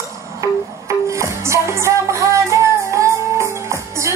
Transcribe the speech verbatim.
(no speech)